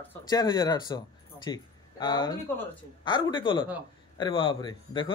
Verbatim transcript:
चार हजार आठ सौ ठीक आर गुटे कलर अरे बाप रे देखो